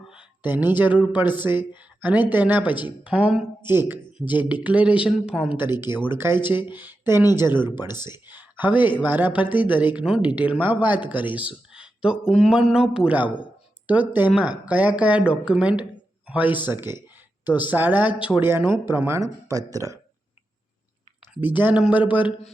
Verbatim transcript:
તેની જરૂર પડશે અને તેના પછી ફોર્મ એક જે ડિક્લેરેશન ફોર્મ તરીકે ઓળખાય છે તેની જરૂર પડશે। હવે વારાફરતી દરેકનું ડિટેલમાં વાત કરીશું। તો ઉંમરનો પુરાવો, તો તેમાં કયા કયા ડોક્યુમેન્ટ હોઈ શકે? તો શાળા છોડ્યાનું પ્રમાણપત્ર। બીજા નંબર પર